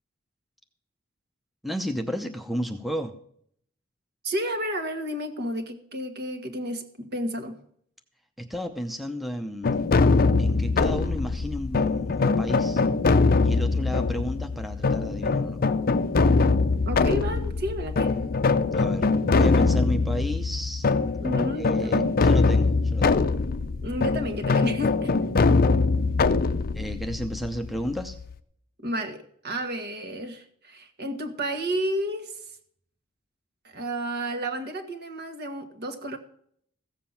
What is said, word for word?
Nancy, ¿te parece que juguemos un juego? Sí, a ver, a ver, dime como de qué, qué, qué, qué tienes pensado. Estaba pensando en, en que cada uno imagine un, un país y el otro le haga preguntas para tratar de adivinarlo. Ok, va, sí, me late. A ver, voy a pensar mi país. Ujú. Eh, yo lo tengo, yo lo tengo. Mm, Yo también, yo también. Eh, ¿querés empezar a hacer preguntas? Vale, a ver. ¿En tu país ah, la bandera tiene más de un- dos colores?